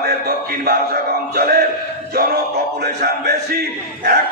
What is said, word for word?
দক্ষিণ ভারত অঞ্চলের জনপপুলেশন বেশি।